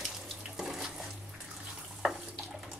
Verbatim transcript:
(no speech)